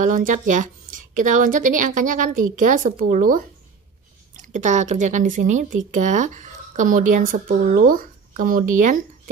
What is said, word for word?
loncat ya. Kita loncat, ini angkanya kan tiga, sepuluh. Kita kerjakan di sini tiga, kemudian sepuluh, kemudian